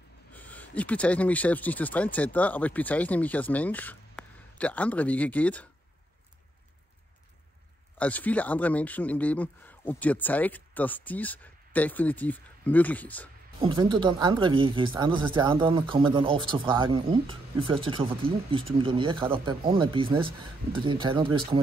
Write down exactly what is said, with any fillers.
Ich bezeichne mich selbst nicht als Trendsetter, aber ich bezeichne mich als Mensch, der andere Wege geht als viele andere Menschen im Leben und dir zeigt, dass dies definitiv möglich ist. Und wenn du dann andere Wege gehst, anders als die anderen, kommen dann oft zu Fragen, und, wie viel hast du jetzt schon verdient? Bist du Millionär? Gerade auch beim Online-Business, wenn du die Entscheidung triffst, kommen